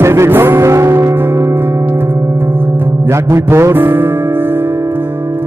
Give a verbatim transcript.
ciebie gloria, jak mój port